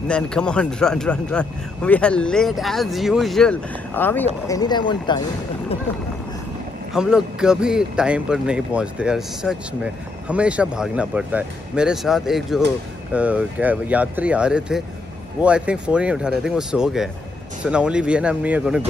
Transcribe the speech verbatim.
Then come on, run, run, run. We are late as usual. Are we anytime on time? हम लोग कभी time पर नहीं पहुंचते यार, सच में हमेशा भागना पड़ता है। मेरे साथ एक जो आ, क्या यात्री आ रहे थे, वो आई थिंक फ़ोन नहीं उठा रहे थे, वो सो गए। So now only we and me are going to